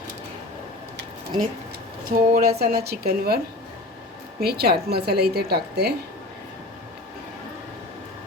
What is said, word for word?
आणि थोडासा ना चिकनवर मी चाट मसाला इथे टाकते.